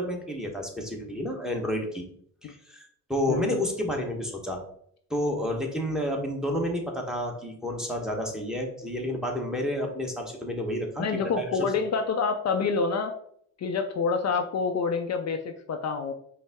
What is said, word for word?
Development के लिए था स्पेसिफिकली ना एंड्रॉइड की, तो मैंने उसके बारे में भी सोचा। तो लेकिन अब इन दोनों में नहीं पता था कि कौन सा ज्यादा सही है, लेकिन बाद में मेरे अपने हिसाब से तो मैंने वही रखा। नहीं देखो, कोडिंग का तो आप तभी लो ना कि जब थोड़ा सा आपको कोडिंग के बेसिक्स पता हो,